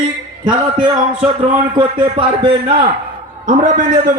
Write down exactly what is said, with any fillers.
খেলাতে অংশগ্রহণ করতে পারবে না, আমরা বেঁধে দেব।